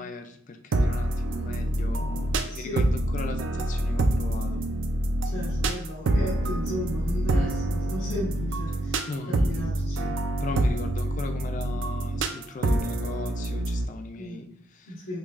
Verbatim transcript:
Per capire un attimo meglio, mi ricordo ancora la sensazione che ho provato. Certo, no, che insomma non deve essere stato semplice no. cambiarci. Però mi ricordo ancora come era strutturato il negozio, ci stavano i miei